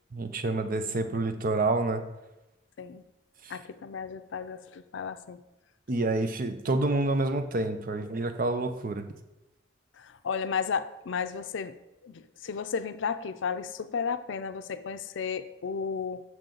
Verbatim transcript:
A gente chama descer pro litoral, né? Sim. Aqui também a gente faz assim, fala assim. E aí fi- todo mundo ao mesmo tempo, aí vira aquela loucura. Olha, mas, a, mas você, se você vir para aqui, vale super a pena você conhecer o